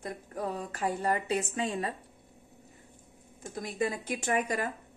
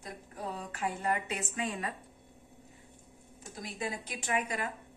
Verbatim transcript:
तर खायला टेस्ट नाही येणार. तर तुम्ही एकदा नक्की ट्राय करा.